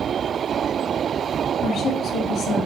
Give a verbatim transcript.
Our ship is ready, sir.